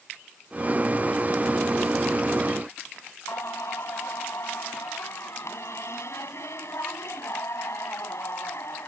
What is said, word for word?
(no speech)